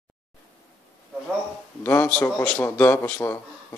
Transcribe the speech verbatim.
Нажал? Да, все, пошла. Да, пошла.